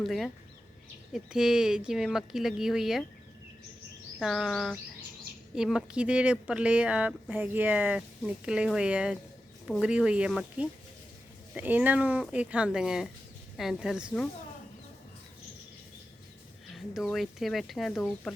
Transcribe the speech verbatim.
ਹੁੰਦੀਆਂ। ਇੱਥੇ ਜਿਵੇਂ ਮੱਕੀ ਲੱਗੀ ਹੋਈ ਹੈ ਤਾਂ ਇਹ ਮੱਕੀ ਦੇ ਜਿਹੜੇ ਉੱਪਰਲੇ ਹੈਗੇ ਆ ਨਿਕਲੇ ਹੋਏ ਆ, ਪੁੰਗਰੀ ਹੋਈ ਹੈ ਮੱਕੀ, ਤਾਂ ਇਹਨਾਂ ਨੂੰ ਇਹ ਖਾਂਦੀਆਂ ਐਂਥਰਸ ਨੂੰ। ਦੋ ਇੱਥੇ ਬੈਠੀਆਂ, ਦੋ ਉੱਪਰ